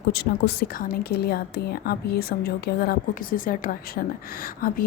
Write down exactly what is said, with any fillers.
कुछ ना कुछ सिखाने के लिए आती हैं। आप ये समझो कि अगर आपको किसी से अट्रैक्शन है, आप ये